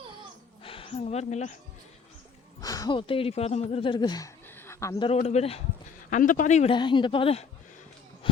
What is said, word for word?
அங்கே பாருங்களா ஒத்தையடி பாதை மாதிரி தான் இருக்குது. அந்த ரோடை விட அந்த பாதையை விட இந்த பாதை